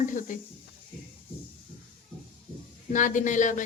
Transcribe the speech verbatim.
ठेवते, नादी नाही लागायचं.